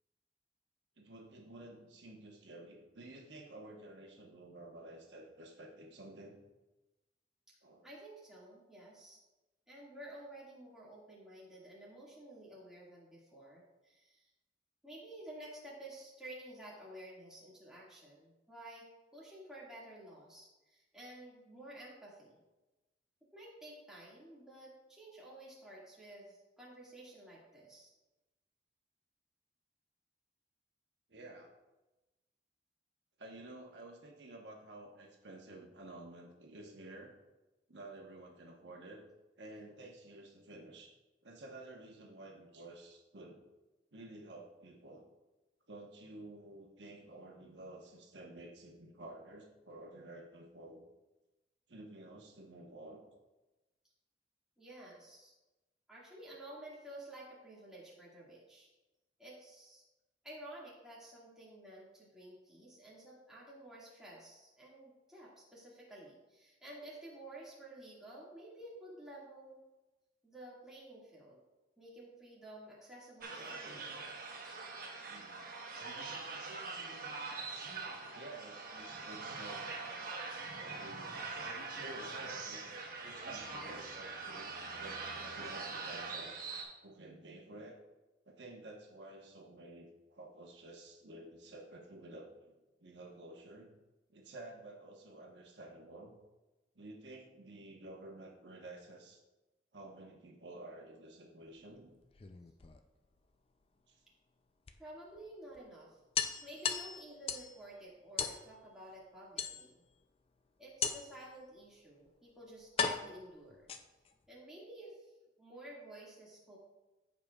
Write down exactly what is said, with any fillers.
It would it wouldn't seem too scary. Do you think our generation will normalize that perspective someday? I think so, yes. And we're already more open minded and emotionally aware than before. Maybe the next step is turning that awareness into action, like pushing for better laws and more empathy. It might take time, but change always starts with conversation like this. Yeah. And you know, I was thinking about how expensive annulment is here. Not everyone can afford it, and it takes years to finish. That's another reason why divorce could really help people. Don't you think our legal system makes it harder for ordinary people, Filipinos, to move on? Yes. Actually, annulment feels like a privilege for the rich. It's ironic that something meant to bring peace ends up adding more stress and debt specifically. And if divorce were legal, maybe it would level the playing field, making freedom accessible to everyone. Yeah, it's, it's, uh, every chair is uh, it's who can pay for it. I think that's why so many couples just live separately without legal closure. It's sad but also understandable. Do you think the government realizes how many people are in this situation? Hitting the pot. Probably not enough. Maybe don't even report it or talk about it publicly. It's a silent issue. People just try to endure. And maybe if more voices spoke